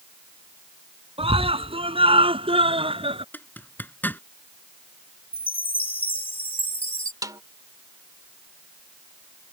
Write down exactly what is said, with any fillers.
Fala, astronauta!